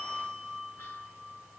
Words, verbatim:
(no speech)